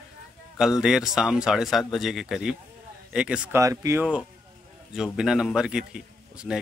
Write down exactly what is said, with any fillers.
कल देर शाम साढ़े सात बजे के करीब एक स्कॉर्पियो जो बिना नंबर की थी, उसने